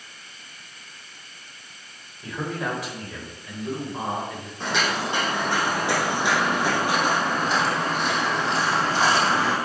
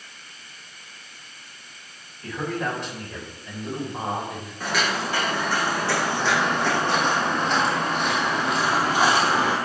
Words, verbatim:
He hurried out to meet him, and little Bob and his